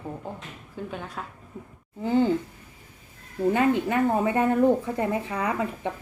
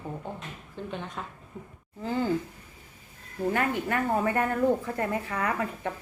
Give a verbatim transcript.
โอ้โหขึ้นไปแล้วค่ะอืมหนูนั่งอีกนั่งงอไม่ได้นะลูกเข้าใจไหมคะมันจะ